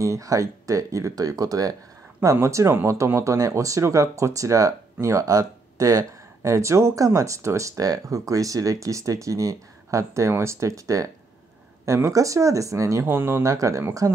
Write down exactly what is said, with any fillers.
に入っているということで、まあもちろんもともとね、お城がこちらにはあって、えー、城下町として福井市歴史的に発展をしてきて、えー、昔はですね、日本の中でもかなり